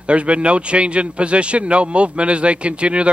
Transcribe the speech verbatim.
There's been no change in position, no movement as they continue their